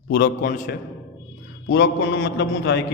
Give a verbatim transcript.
પૂરક કોણ છે? પૂરક કોણનો મતલબ શું થાય કે